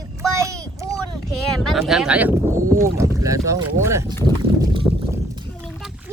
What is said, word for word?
bay buôn thèm ăn thèm thấy à? U một là cho lúa này.